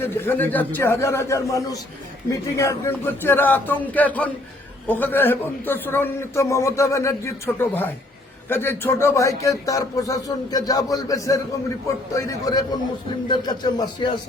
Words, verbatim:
যেখানে যাচ্ছে হাজার হাজার মানুষ মিটিং অ্যাটেন্ড করছে, এরা আতঙ্কে এখন ওখানে হেমন্ত সোরেন তো মমতা ব্যানার্জির ছোট ভাই, কাজে ছোট ভাইকে তার প্রশাসনকে যা বলবে সেরকম রিপোর্ট তৈরি করে এখন মুসলিমদের কাছে মাসিয়ে আসে।